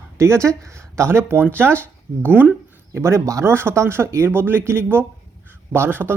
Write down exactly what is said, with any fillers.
ঠিক আছে, তাহলে পঞ্চাশ গুণ এবারে বারো শতাংশ, এর বদলে কী লিখব, বারো শতাংশ